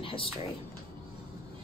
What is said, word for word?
history.